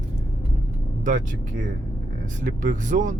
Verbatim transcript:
датчики сліпих зон,